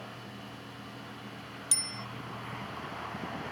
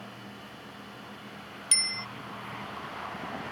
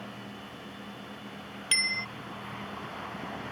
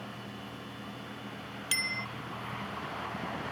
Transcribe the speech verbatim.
(no speech)